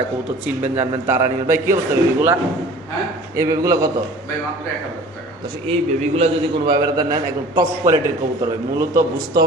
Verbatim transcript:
কবুতর চিনবেন জানবেন তারা নিবেন। ভাই কি অবস্থা বেবিগুলা? হ্যাঁ এই বেবিগুলো কত ভাই? মাত্র এক হাজার টাকা। এই বেবিগুলো যদি কোনো ভাই বেড়াতে নেন একদম টপ কোয়ালিটির কবুতর ভাই। মূলত বুঝতে